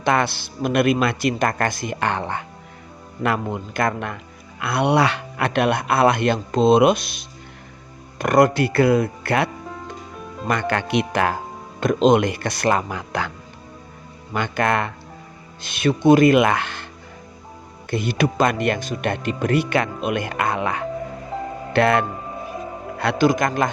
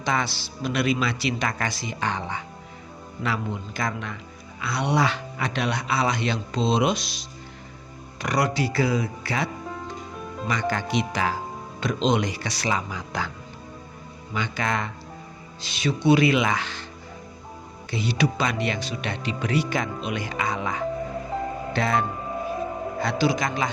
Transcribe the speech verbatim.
pantas menerima cinta kasih Allah. Namun karena Allah adalah Allah yang boros, prodigal God, maka kita beroleh keselamatan. Maka syukurilah kehidupan yang sudah diberikan oleh Allah dan haturkanlah